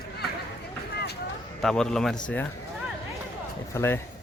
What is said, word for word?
টাবত ওলমাই থৈছে এয়া এইফালে